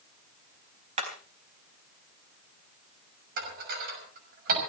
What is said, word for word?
(no speech)